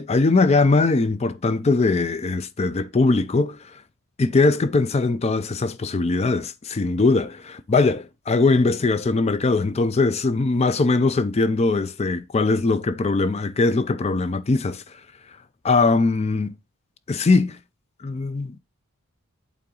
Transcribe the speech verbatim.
Hay una gama importante de, este, de público y tienes que pensar en todas esas posibilidades, sin duda. Vaya, hago investigación de mercado, entonces más o menos entiendo este, cuál es lo que problema, qué es lo que problematizas. Am, sí, mm,